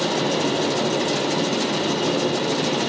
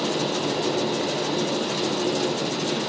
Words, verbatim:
(no speech)